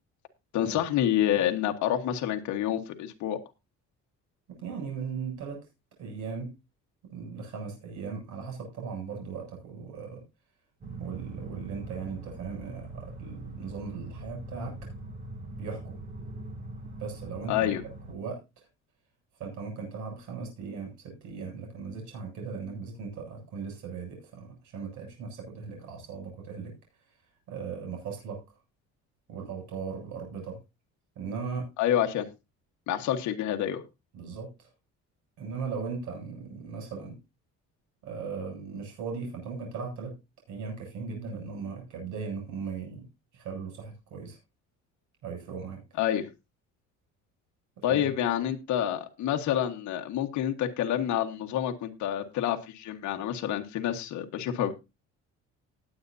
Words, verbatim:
تنصحني ان ابقى اروح مثلا كم يوم في الاسبوع؟ يعني من ثلاث أيام لخمس أيام، على حسب طبعا برضو وقتك و... وال... واللي انت يعني انت فاهم آه، نظام الحياة بتاعك بيحكم. بس لو انت ايوه. عندك وقت فانت ممكن تلعب خمس ايام ست ايام، لكن ما تزيدش عن كده، لانك بالذات انت هتكون لسه بادئ، فعشان ما تتعبش نفسك وتهلك اعصابك وتهلك آه، مفاصلك والاوتار والاربطه. انما ايوه عشان ما يحصلش اجهاد، ايوه. بالظبط. انما لو انت م- مثلا آه، مش فاضي، فانت ممكن تلعب تلات ايام كافيين جدا، لان هم كبدايه ان هم يخلوا صحتك كويسه او يفرقوا معاك. ايوه. طيب فاهم. يعني انت مثلا ممكن انت تكلمنا عن نظامك وانت بتلعب في الجيم؟ يعني مثلا في ناس بشوفها